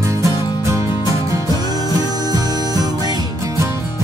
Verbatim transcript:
(no speech)